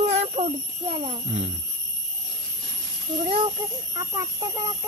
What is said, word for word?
ഞാൻ പൊടിക്കല്ലേ ഇവിടെ നോക്ക് ആ പച്ചക്കളൊക്കെ